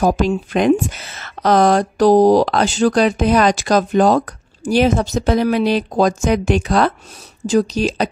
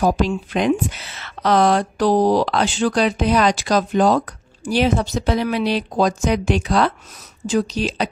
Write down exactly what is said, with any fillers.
Popping friends. तो शुरू करते हैं आज का व्लॉग। ये सबसे पहले मैंने एक क्वाड सेट देखा जो कि